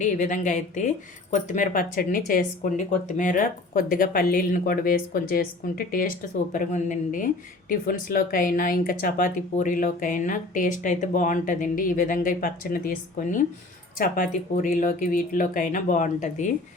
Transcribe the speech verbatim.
ఈ విధంగా అయితే కొత్తిమీర పచ్చడిని చేసుకోండి. కొత్తిమీర కొద్దిగా పల్లీలను కూడా వేసుకొని చేసుకుంటే టేస్ట్ సూపర్గా ఉందండి. టిఫిన్స్లోకైనా ఇంకా చపాతీ పూరీలోకైనా టేస్ట్ అయితే బాగుంటుందండి. ఈ విధంగా ఈ పచ్చడిని తీసుకొని చపాతీ పూరీలోకి వీటిలోకైనా బాగుంటుంది.